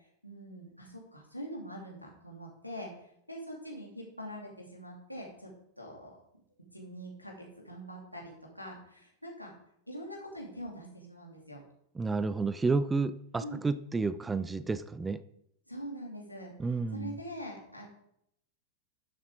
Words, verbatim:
うん、あ、そっか、そういうのもあるんだと思って、で、そっちに引っ張られてしまって、ちょっといち、にかげつ頑張ったりとか、なんかいろんなことに手を出してしまうんですよ。なるほど、広く浅うん、くっていう感じですかね。そうなんです。うそれん。で、あ